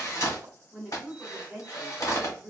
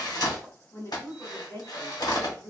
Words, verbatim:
When the group of adventurers